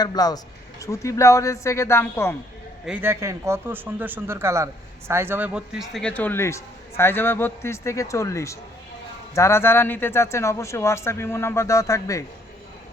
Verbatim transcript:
Blouse, সুতি ব্লাউজের থেকে দাম কম। এই দেখেন কত সুন্দর সুন্দর কালার, সাইজ হবে বত্রিশ থেকে চল্লিশ, সাইজ হবে বত্রিশ থেকে চল্লিশ। যারা যারা নিতে চাচ্ছেন অবশ্যই হোয়াটসঅ্যাপ ইমো নাম্বার দেওয়া থাকবে।